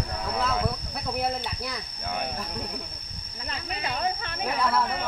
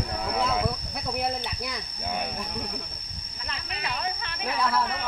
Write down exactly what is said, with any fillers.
Không lo, phải con bia lên lặt nha. Rồi. Lặt mới đỡ ha. Mới đỡ hơn đúng không?